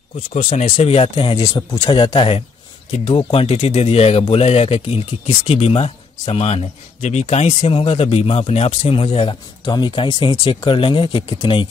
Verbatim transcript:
कुछ क्वेश्चन ऐसे भी आते हैं जिसमें पूछा जाता है कि दो क्वांटिटी दे दिया जाएगा, बोला जाएगा कि इनकी किसकी बीमा समान है। जब इकाई सेम होगा तो बीमा अपने आप सेम हो जाएगा। तो हम इकाई से ही चेक कर लेंगे कि कितने